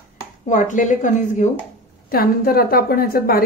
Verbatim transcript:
वाटलेले कणीस घेऊ. त्यानंतर आता आपण ह्याच्यात बारीक